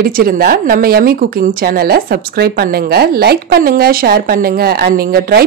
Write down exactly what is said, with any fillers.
பிடிச்சிருந்தா நம்ம yummy cooking சேனலை சப்ஸ்கிரைப் பண்ணுங்க, லைக் பண்ணுங்க, ஷேர் பண்ணுங்க and நீங்க ட்ரை